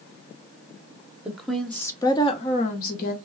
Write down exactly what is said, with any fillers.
The queen spread out her arms again